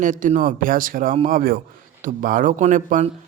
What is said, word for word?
અને તેનો અભ્યાસ કરવામાં આવ્યો તો બાળકોને પણ